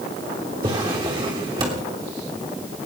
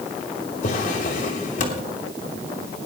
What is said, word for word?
(no speech)